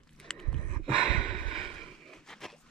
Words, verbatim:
(no speech)